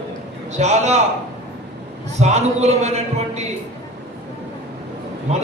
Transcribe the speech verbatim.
చాలా సానుకూలమైనటువంటి